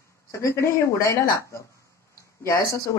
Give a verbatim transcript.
सगळीकडे हे उडायला लागतं. ज्यावेळेस असं